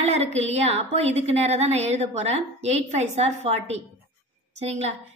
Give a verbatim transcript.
மேலே இருக்கு இல்லையா, அப்போ இதுக்கு நேராக தான் நான் எழுத போகிறேன். Eight five sir forty. சரிங்களா?